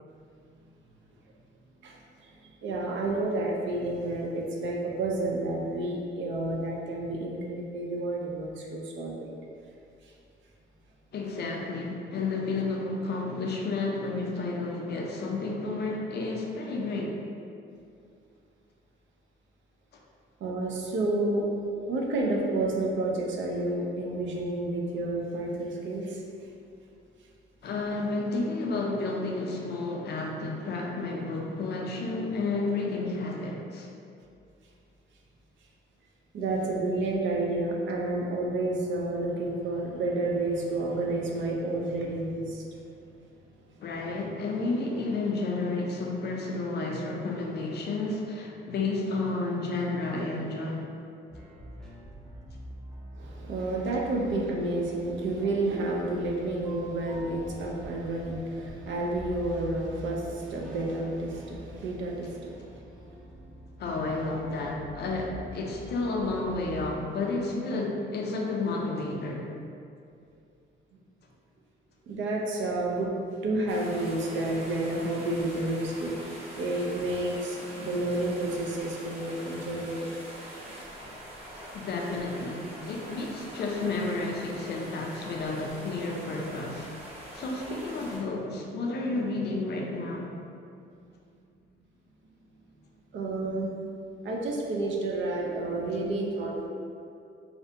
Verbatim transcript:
Yeah, I know that feeling well. It's like a puzzle that we uh, that can be incredibly rewarding once you solve it. Exactly. And the feeling of accomplishment when you finally get something to work is pretty great. Uh, so, what kind of personal projects are you envisioning with your Python skills? I've been thinking about building a small app to track my book collection and reading habits. That's a brilliant idea. I'm always uh, looking for better ways to organize my own reading list. Right? And maybe even generate some personalized recommendations based on genre I enjoy. Uh, that would be amazing. You will have to let me know when it's up and running. I'll be your uh, first beta tester. Beta tester. Oh, I hope that. Uh, it's still a long way off, but it's good. It's a good motivator. That's uh, good to have goals that when a hobby becomes you. It makes the learning process is more enjoyable. Definitely. It beats just memorizing syntax without a clear purpose. So speaking of books, what are you reading right now? Um, I just finished a, ra- a really thoughtful